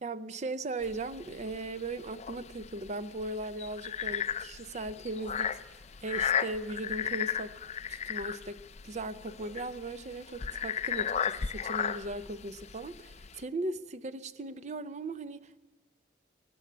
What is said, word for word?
Ya bir şey söyleyeceğim. Ee, böyle aklıma takıldı. Ben bu aralar birazcık böyle kişisel temizlik, e, işte vücudumu temiz tok- tutma, işte güzel kokma, biraz böyle şeylere çok taktım açıkçası. Saçımın güzel kokması falan. Senin de sigara içtiğini biliyorum ama hani